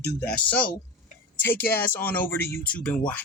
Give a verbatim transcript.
do that. So take your ass on over to YouTube and watch